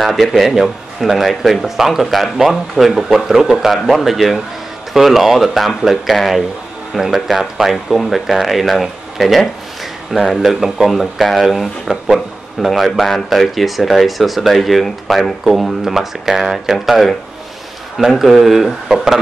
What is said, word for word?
nào tiếp thế nhung là ngày khơi và sóng của cả bón khơi một quật rú của cả bón là dừng thưa lọ từ tam lời cài nâng đặc cả phành cung đặc cả ấy nâng thế nhé là lực đồng công nâng ca rập quật nâng ngồi bàn tới chia sẻ đây số đây dừng phành cung namaskar chẳng từ nâng cứ